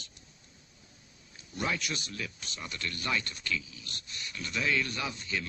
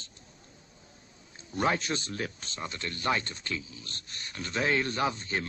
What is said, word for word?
Righteous lips are the delight of kings, and they love him